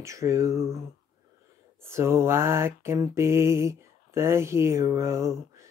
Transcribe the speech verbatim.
true, so I can be the hero